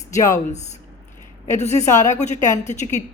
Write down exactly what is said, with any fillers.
ਜਾਊਲਸ। ਇਹ ਤੁਸੀਂ ਸਾਰਾ ਕੁਝ ਟੈਂਥ 'ਚ ਕੀਤਾ